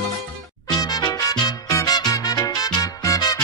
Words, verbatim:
(no speech)